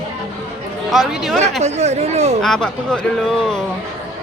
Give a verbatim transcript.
Oh, video buat perut dulu. Ah, buat perut dulu.